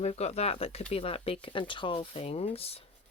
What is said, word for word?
We've got that that could be like big and tall things.